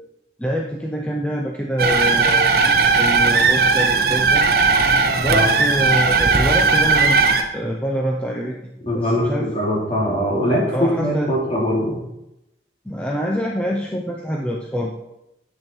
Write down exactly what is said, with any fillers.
لعبت كده كام لعبة كده زي روستر وكده، بس جربت فالورانت عجبتني، بس مش عارف. جربتها اه، ولعبت اه فورتنايت حاسس فترة برضه. انا عايز اقول لك ما لعبتش فورتنايت لحد دلوقتي خالص.